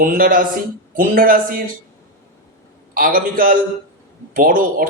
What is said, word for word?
কন্যা রাশি কন্যা রাশির আগামীকাল বড়